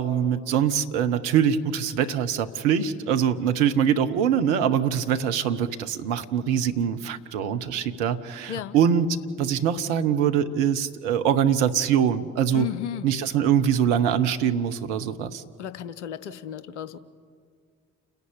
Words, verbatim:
mit sonst äh, natürlich gutes Wetter ist da Pflicht. Also, natürlich, man geht auch ohne, ne, aber gutes Wetter ist schon wirklich das macht 'n riesigen Faktor Unterschied da. Ja. Und was ich noch sagen würde, ist, äh, Organisation. Also, Mhm. nicht, dass man irgendwie so lange anstehen muss oder so was. Oder keine Toilette findet oder so.